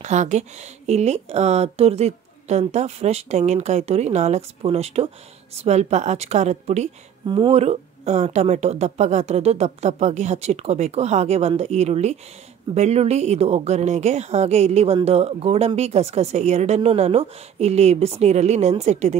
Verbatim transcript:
ಹಾಗೆ ಇಲ್ಲಿ ತುರಿದಿಟ್ಟಂಥ ಫ್ರೆಶ್ ತೆಂಗಿನಕಾಯಿ ತುರಿ ನಾಲ್ಕು ಸ್ಪೂನಷ್ಟು, ಸ್ವಲ್ಪ ಅಚ್ಕಾರದ ಪುಡಿ, ಮೂರು ಟೊಮೆಟೊ ದಪ್ಪ ಗಾತ್ರದ್ದು ದಪ್ಪ ದಪ್ಪಾಗಿ ಹಚ್ಚಿಟ್ಕೋಬೇಕು, ಹಾಗೆ ಒಂದು ಈರುಳ್ಳಿ, ಬೆಳ್ಳುಳ್ಳಿ ಇದು ಒಗ್ಗರಣೆಗೆ, ಹಾಗೆ ಇಲ್ಲಿ ಒಂದು ಗೋಡಂಬಿ, ಗಸಗಸೆ ಎರಡನ್ನೂ ನಾನು ಇಲ್ಲಿ ಬಿಸಿನೀರಲ್ಲಿ ನೆನೆಸಿಟ್ಟಿದ್ದೀನಿ.